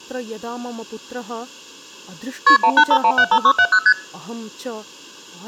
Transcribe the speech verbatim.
तत्र यदा मम पुत्रः अदृष्टिगोचरः अभवत् अहं च